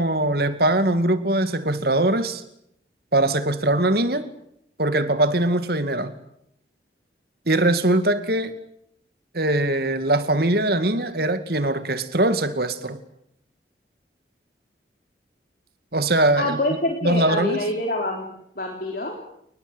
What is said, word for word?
le pagan a un grupo de secuestradores para secuestrar a una niña porque el papá tiene mucho dinero. Y resulta que eh, la familia de la niña era quien orquestó el secuestro. O sea, Ah, puede ser los que ladrones... Abigail era vam- vampiro.